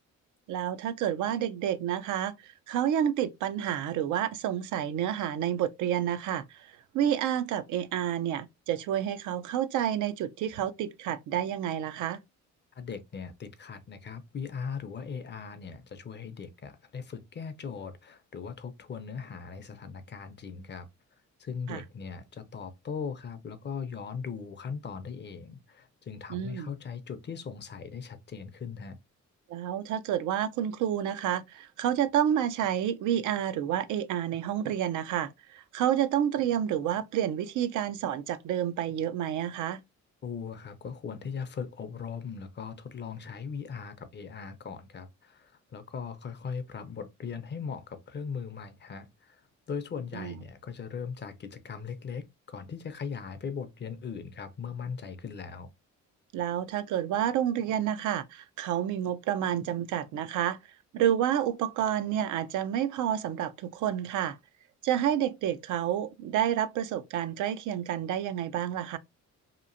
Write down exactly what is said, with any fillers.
แล้วถ้าเกิดว่าเด็กๆนะคะเขายังติดปัญหาหรือว่าสงสัยเนื้อหาในบทเรียนนะคะ วี อาร์ กับ เอ อาร์ เนี่ยจะช่วยให้เขาเข้าใจในจุดที่เขาติดขัดได้ยังไงล่ะคะถ้าเด็กเนี่ยติดขัดนะครับ วี อาร์ หรือว่า เอ อาร์ เนี่ยจะช่วยให้เด็กอะได้ฝึกแก้โจทย์หรือว่าทบทวนเนื้อหาในสถานการณ์จริงครับซึ่งเด็กค่ะเนี่ยจะตอบโต้ครับแล้วก็ย้อนดูขั้นตอนได้เองจึงอืทำให้มเข้าใจจุดที่สงสัยได้ชัดเจนขึ้นฮะ แล้วถ้าเกิดว่าคุณครูนะคะเขาจะต้องมาใช้ วี อาร์ หรือว่า เอ อาร์ ในห้องเรียนนะคะเขาจะต้องเตรียมหรือว่าเปลี่ยนวิธีการสอนจากเดิมไปเยอะไหมอะคะครูอะครับก็ควรที่จะฝึกอบรมแล้วก็ทดลองใช้ วี อาร์ กับ เอ อาร์ ก่อนครับแล้วก็ค่อยๆปรับบทเรียนให้เหมาะกับเครื่องมือใหม่ฮะโดยส่วนใหญ่เนี่ยก็จะเริ่มจากกิจกรรมเล็กๆก่อนที่จะขยายไปบทเรียนอื่นครับเมื่อมั่นใจขึ้นแล้ว แล้วถ้าเกิดว่าโรงเรียนนะคะเขามีงบประมาณจำกัดนะคะหรือว่าอุปกรณ์เนี่ยอาจจะไม่พอสำหรับทุกคนค่ะจะให้เด็กๆเขาได้รับประสบการณ์ใกล้เคียงกันได้ยังไงบ้างล่ะคะ